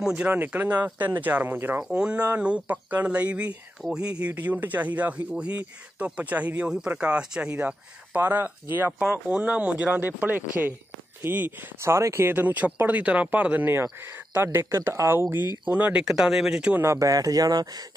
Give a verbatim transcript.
ਮੁੰਜਰਾਂ ਨਿਕਲੀਆਂ ਤਿੰਨ ਚਾਰ ਮੁੰਜਰਾਂ ਉਹਨਾਂ ਨੂੰ ਪੱਕਣ ਲਈ ਵੀ ਉਹੀ ਹੀਟ ਯੂਨਿਟ ਚਾਹੀਦਾ, ਉਹੀ ਧੁੱਪ ਚਾਹੀਦੀ, ਉਹੀ ਪ੍ਰਕਾਸ਼ ਚਾਹੀਦਾ। ਪਰ ਜੇ ਆਪਾਂ ਉਹਨਾਂ ਮੁੰਜਰਾਂ ਦੇ ਭੁਲੇਖੇ ਹੀ ਸਾਰੇ ਖੇਤ ਨੂੰ ਛੱਪੜ ਦੀ ਤਰ੍ਹਾਂ ਭਰ ਦਿੰਦੇ ਹਾਂ ਤਾਂ ਦਿੱਕਤ ਆਊਗੀ। ਉਹਨਾਂ ਦਿੱਕਤਾਂ ਦੇ ਵਿੱਚ ਝੋਨਾ ਬੈਠ ਜਾਣਾ,